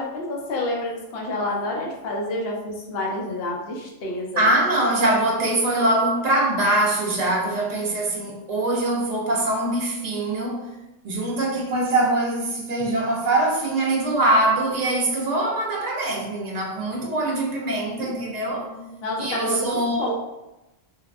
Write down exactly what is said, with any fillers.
Mas você lembra descongelar na hora de fazer? Eu já fiz várias vezes, é uma tristeza. Ah, não, já botei foi logo pra baixo já, que eu já pensei assim, hoje eu vou passar um bifinho junto aqui com esse arroz, esse feijão, uma farofinha ali do lado, e é isso que eu vou mandar pra dentro, menina, com muito molho de pimenta, entendeu? Nossa, E tá eu muito bom. sou